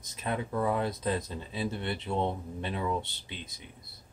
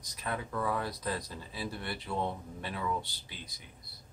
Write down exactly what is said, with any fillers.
It's categorized as an individual mineral species.